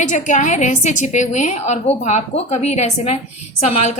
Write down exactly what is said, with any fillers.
जो क्या है रहस्य छिपे हुए हैं और वो भाव को कभी रहस्य में संभाल कर